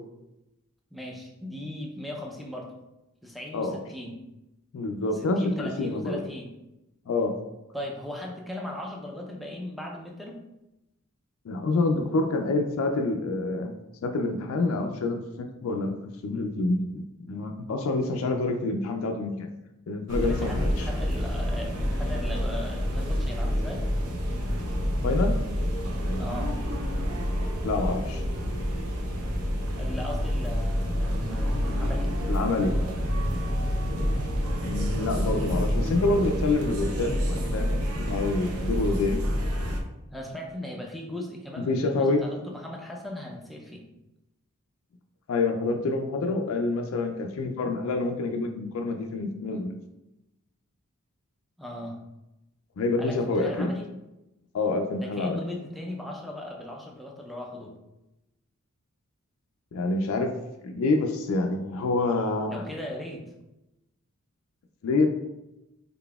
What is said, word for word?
ماشي، دي مية وخمسين برضه. تسعين اه و60. بالظبط نفس ستين و30 التقسيمه برضه. و30. اه طيب هو حد اتكلم عن عشر درجات الباقيين بعد الميد ترم؟ يعني اصلا الدكتور كان قايل ساعه ال- آه، ساعه الامتحان، ما اعرفش هذا فاكر ولا في السبيل في أنا اصلا لسه مش عارف درجه الامتحان بتاعته من كام، الدرجه لسه ما الامتحان طلعتش. الامتحان ال- الامتحان ال- النظام هيبقى عامل ازاي؟ فاينل؟ اه لا ما اعرفش. ال- قصدي ال- العملي. العملي لا برضه ما اعرفش، بس انت برضه بتسلم بالدكتور او الدكتور زي انا سمعت ان هيبقى في جزء كمان في من الجزء بتاع شفوي. دكتور محمد حسن هنتسال فيه. ايوه حضرت له محاضره وقال مثلا كان في مقارنه، هل انا ممكن اجيب لك المقارنه دي في الامتحان؟ اه وهيبقى قال في لك في امتحان شفوي اكيد. العملي. اه قال في ده الامتحان كانه العملي. مد تاني ب عشرة بقى، بالعشر درجات اللي راحوا دول. يعني مش عارف ليه، بس يعني هو لو كده يا ريت. ليه